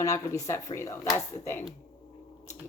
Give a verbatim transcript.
They're not going to be set free though. That's the thing.